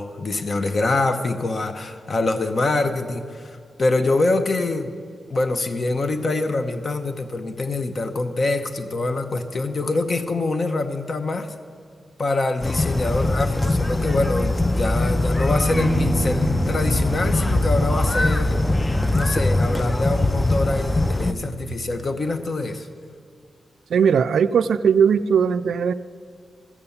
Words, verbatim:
diseñadores gráficos, a, a los de marketing. Pero yo veo que, bueno, si bien ahorita hay herramientas donde te permiten editar con texto y toda la cuestión, yo creo que es como una herramienta más para el diseñador gráfico, solo que bueno, ya, ya no va a ser el pincel tradicional, sino que ahora va a ser, no sé, hablarle a un motor ahí de inteligencia artificial. ¿Qué opinas tú de eso? Sí, mira, hay cosas que yo he visto de la inteligencia